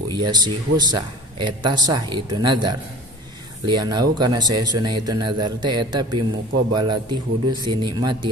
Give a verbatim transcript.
yasihu sah eta sah itu nadar lianau karena saya sunah itu nadar teh eta pi muqabalati hudusi nikmati